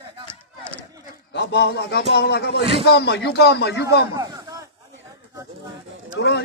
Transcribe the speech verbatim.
Kabağla kabağla kabağla yubanma yubanma yubanma. Duran